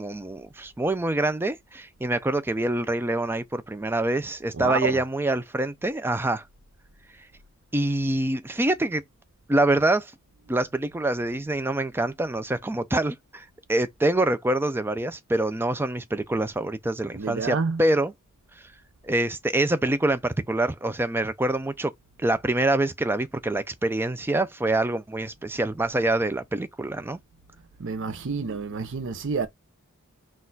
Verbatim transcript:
muy, muy, muy grande. Y me acuerdo que vi el Rey León ahí por primera vez. Estaba ya ya Wow. muy al frente. Ajá. Y fíjate que la verdad, las películas de Disney no me encantan, o sea, como tal, eh, tengo recuerdos de varias, pero no son mis películas favoritas de la infancia, Mira. pero este, esa película en particular, o sea, me recuerdo mucho la primera vez que la vi porque la experiencia fue algo muy especial, más allá de la película, ¿no? Me imagino, me imagino, sí.